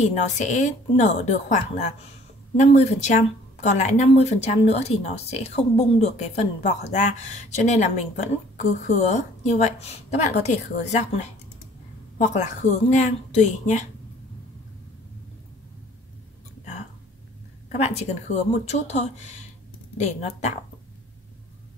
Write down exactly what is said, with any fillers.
thì nó sẽ nở được khoảng là năm mươi phần trăm. Còn lại năm mươi phần trăm nữa thì nó sẽ không bung được cái phần vỏ ra. Cho nên là mình vẫn cứ khứa như vậy. Các bạn có thể khứa dọc này, hoặc là khứa ngang tùy nhá. Đó. Các bạn chỉ cần khứa một chút thôi để nó tạo